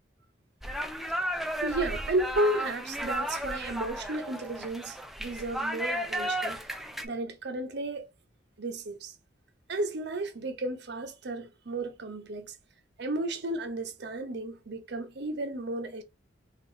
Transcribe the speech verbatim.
So that's why emotional intelligence deserves more attention than it currently receives. As life becomes faster, more complex, emotional understanding become even more